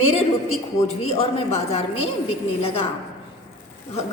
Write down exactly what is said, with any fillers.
मेरे रूप की खोज हुई और मैं बाजार में बिकने लगा।